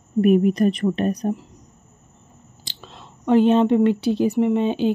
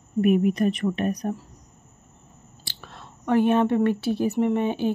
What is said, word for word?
Baby था छोटा सा। और यहाँ पे मिट्टी के इसमें मैं एक